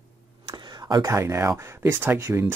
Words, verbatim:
Okay, now this takes you into